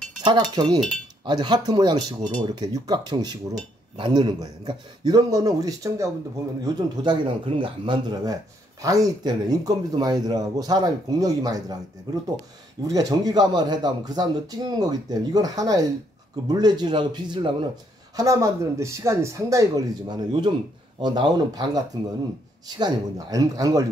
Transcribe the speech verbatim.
사각형이 아주 하트 모양식으로 이렇게 육각형식으로 만드는 거예요. 그러니까 이런 거는 우리 시청자분들 보면 요즘 도자기랑 그런 거 안 만들어요. 왜? 방이기 때문에 인건비도 많이 들어가고 사람이 공력이 많이 들어가기 때문에. 그리고 또 우리가 전기가마를 해다 보면 그 사람도 찍는 거기 때문에 이건 하나의 그 물레질하고 빗을 하면은 하나 만드는데 시간이 상당히 걸리지만 요즘 어, 나오는 방 같은 거는 시간이 뭐냐 안, 안 걸리고